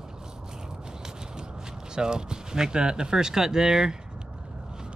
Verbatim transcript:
So make the, the first cut there.